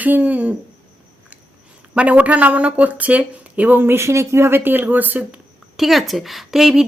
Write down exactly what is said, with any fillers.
Machine মানে ওঠা নামানো করছে এবং মেশিনে কিভাবে তেল ঘষছে, ঠিক আছে। তো এই